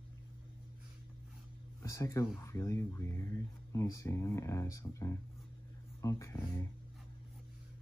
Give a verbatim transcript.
It's like a really weird, let me see, let me add something. Okay.